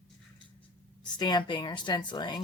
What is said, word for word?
stamping or stenciling.